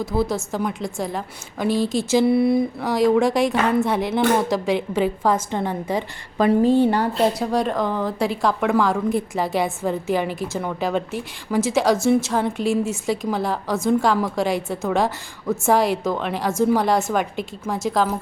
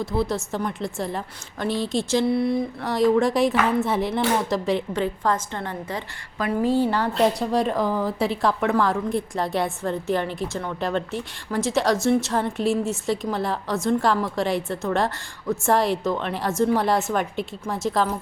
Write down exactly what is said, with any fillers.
होत असतं. म्हटलं चला, आणि किचन एवढं काही घाण झालेलं नव्हतं ब्रे ब्रेकफास्टनंतर, पण मी ना त्याच्यावर तरी कापड मारून घेतला गॅसवरती आणि किचन ओट्यावरती, म्हणजे ते अजून छान क्लीन दिसलं की मला अजून कामं करायचं थोडा उत्साह येतो आणि अजून मला असं वाटते की माझे कामं